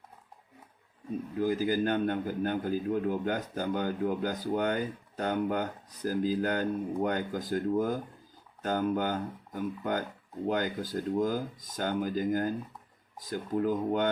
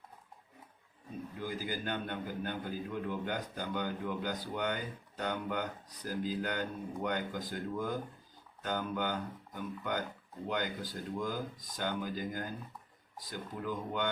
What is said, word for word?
dua kali tiga, enam, enam kali enam kali dua, dua belas, tambah dua belas Y, tambah sembilan Y kuasa dua, tambah empat Y kuasa dua, sama dengan sepuluh Y